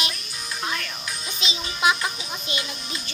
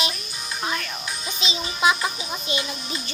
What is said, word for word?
Kasi yung papa ko kasi nag-video